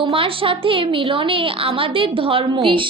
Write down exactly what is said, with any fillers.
তোমার সাথে মিলনে আমাদের ধর্ম।